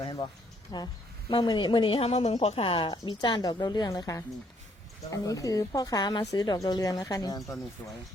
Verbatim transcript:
เห็นบ่ค่ะมามือนี้มือนี้ค่ะมาเมืองพ่อค้าวิจารณ์ดอกดาวเรืองนะคะอันนี้คือพ่อค้ามาซื้อดอกดาวเรืองนะคะนี่ตอนนี้สวย